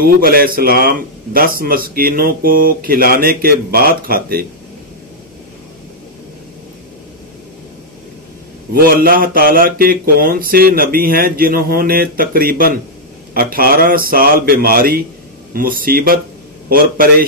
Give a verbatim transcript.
याकूब अलैहिस्सलाम दस मस्कीनों को खिलाने के बाद खाते, वो अल्लाह ताला के कौन से नबी हैं जिन्होंने तकरीबन अठारह साल बीमारी, मुसीबत और परेशानी